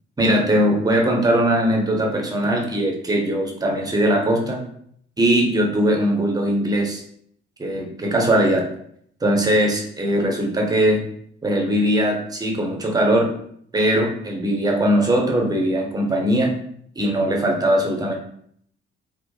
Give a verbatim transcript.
Mira, te voy a contar una anécdota personal y es que yo también soy de la costa y yo tuve un bulldog inglés. Qué, qué casualidad. Entonces, eh, resulta que pues, él vivía, sí, con mucho calor, pero él vivía con nosotros, vivía en compañía y no le faltaba absolutamente.